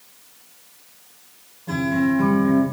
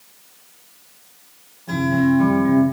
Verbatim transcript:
(no speech)